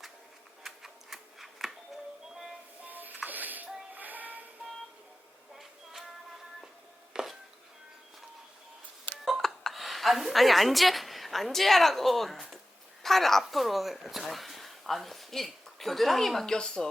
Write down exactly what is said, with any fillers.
아니 앉지 앉으라고 팔을 앞으로 해가지고. 아니 이 겨드랑이만 꼈어.